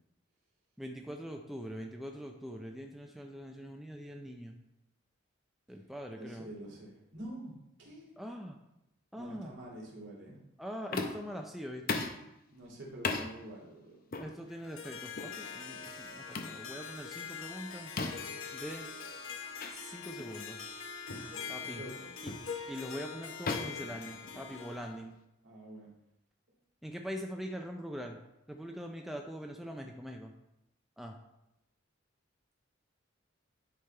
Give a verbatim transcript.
veinticuatro de octubre, veinticuatro de octubre, Día Internacional de las Naciones Unidas, Día del Niño. Del padre, Lo creo. sé, lo sé. No, ¿qué? Ah, No, está ah, mal eso igual, ¿eh? ah, esto mal así, ¿viste? No sé, pero está igual, bro. Esto tiene defectos. Ok, voy a poner cinco preguntas de cinco segundos. Papi. Y, y los voy a poner todos los misceláneos. Papi, volando. Ah, bueno. ¿En qué país se fabrica el ron Brugal? República Dominicana, Cuba, Venezuela o México. México. Ah.